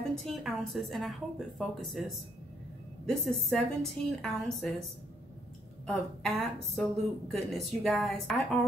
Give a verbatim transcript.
seventeen ounces, and I hope it focuses. This is seventeen ounces of absolute goodness. You guys, I already